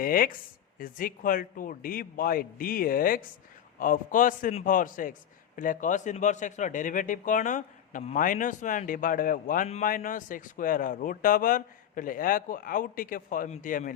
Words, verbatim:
x is equal to d by dx of cos inverse x. Pile cos inverse x ro derivative kona na minus one divided by one minus x square root over. Pile ya ko out ke form diya